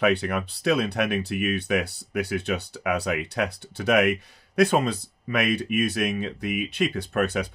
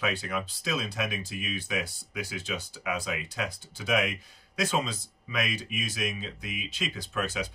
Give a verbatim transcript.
facing. I'm still intending to use this. This is just as a test today. This one was made using the cheapest process